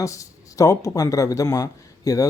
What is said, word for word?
stop பண்ணுற விதமாக ஏதாவது